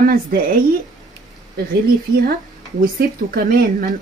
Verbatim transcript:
خمس دقايق غلي فيها، وسبته كمان من